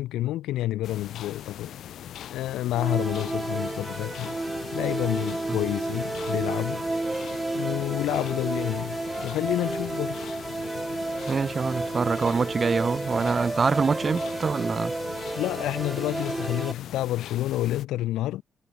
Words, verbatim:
ممكن ممكن يعني بيراميدز تاخد آه، معاها رمضان صبحي من الفترة اللي فاتت، لعيبة من- كويسين بيلعبوا ولعبوا دوليا، وخلينا نشوف برضه. ماشي اهو نتفرج، هو الماتش جاي اهو. هو انا انت عارف الماتش امتى ولا؟ لا احنا دلوقتي لسه خلينا في بتاع برشلونة والانتر النهارده.